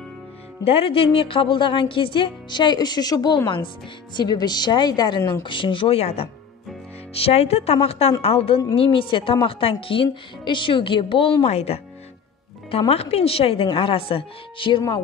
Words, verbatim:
Дәрі-дәрмек қабылдаған кезде шай ішуші болмаңыз, себебі шай дәрінің күшін жояды. Шайды тамақтан алдын немесе тамақтан кейін ішуге болмайды. Тамақ пен шайдың арасы жиырма